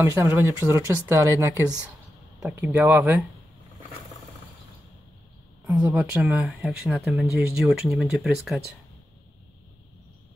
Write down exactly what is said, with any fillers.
Myślałem, że będzie przezroczysty, ale jednak jest taki białawy. Zobaczymy, jak się na tym będzie jeździło, czy nie będzie pryskać.